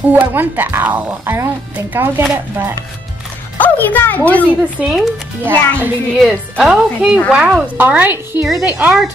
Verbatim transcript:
Ooh, I want the owl. I don't think I'll get it, but. Oh, you got it. Oh, is he the same? Yeah. yeah I think he is. Okay, wow. All right, here they are.